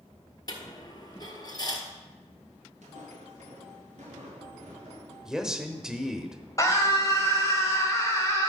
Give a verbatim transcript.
Yes, indeed.